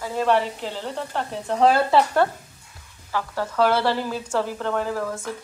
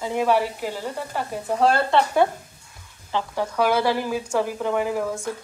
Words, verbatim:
आणि हे बारीक केलेलं त्यात टाकायचं. हळद टाकतात टाकतात हळद आणि मीठ चवीप्रमाणे व्यवस्थित